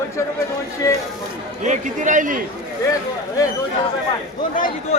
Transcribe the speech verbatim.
दोनशे रुपये दोनशे हे किती राहिली दोनशे रुपये दोन राहिली दोन